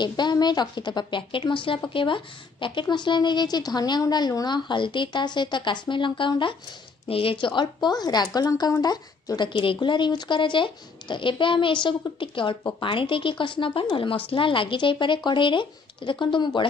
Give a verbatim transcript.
एबे आमे रखिथबा पैकेट मसला पकेबा। पैकेट मसला नहीं जाइए धनिया गुंडा लुण हल्दी ता सहित काश्मीर लंका गुंडा नहीं जाइए अल्प राग लंका गुंडा जोटा कि रेगुलर यूज करा जाए। तो एबे आमे ए सब को टिके अल्प पानी देकी कषि नबा नले मसला लागी जाई पारे कढ़ाई रे। तो देखो मु बड़ा